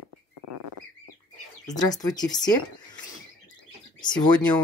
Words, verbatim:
Здравствуйте все! Сегодня